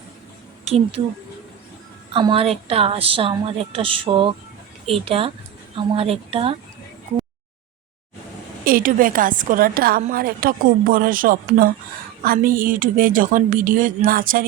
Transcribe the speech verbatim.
কিন্তু আমার একটা আশা, আমার একটা শখ, এটা আমার একটা ইউটিউবে কাজ করাটা আমার একটা খুব বড় স্বপ্ন। আমি ইউটিউবে যখন ভিডিও না ছাড়ি